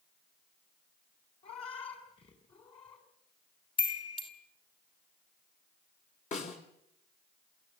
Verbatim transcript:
(no speech)